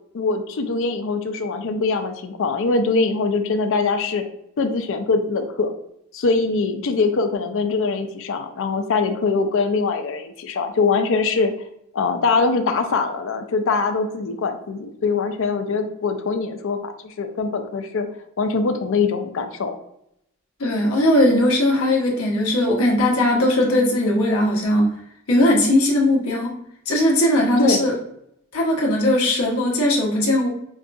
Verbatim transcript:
我去读研以后就是完全不一样的情况，因为读研以后就真的大家是各自选各自的课，所以你这节课可能跟这个人一起上，然后下节课又跟另外一个人一起上，就完全是呃大家都是打散了的，就大家都自己管自己，所以完全我觉得我同意你的说法，就是跟本科是完全不同的一种感受。对，而且我研究生还有一个点就是，我感觉大家都是对自己的未来好像有一个很清晰的目标，就是基本上就对。是他们可能就神龙见首不见尾